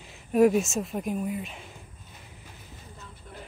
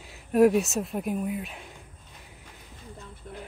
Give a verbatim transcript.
It would be so fucking weird.